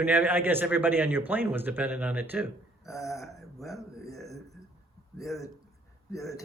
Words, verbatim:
I guess everybody on your plane was dependent on it too. Uh, well, uh, the other, the other